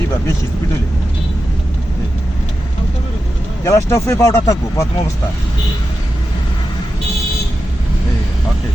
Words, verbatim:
এবার বেশি স্পিড হইলে গ্লাসটা উপরে পাউডার থাকবো প্রথম অবস্থা। ওকে